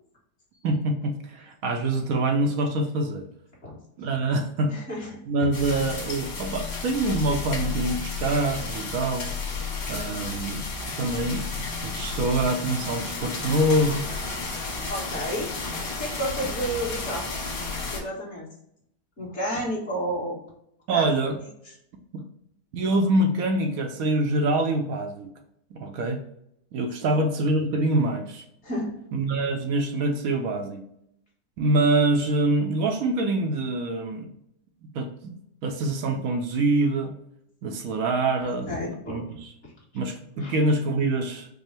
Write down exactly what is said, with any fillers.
Às vezes o trabalho não se gosta de fazer. Ah, mas, ah, o opa, tenho uma forma de ir buscar e tal, ah, também estou agora a começar um desporto novo. Ok. O que é que gostas de de carros? Exatamente. Mecânica ou carros Olha, antigos? eu de mecânica sei o geral e o básico, ok? Eu gostava de saber um bocadinho mais, mas neste momento sei o básico. Mas, hum, gosto um bocadinho de da da sensação de conduzir, de acelerar, Ok. de prontos, umas pequenas corridas